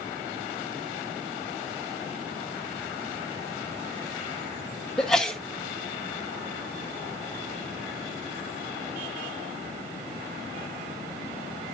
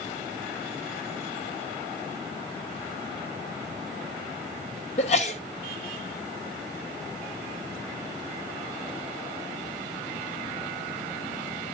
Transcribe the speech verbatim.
(no speech)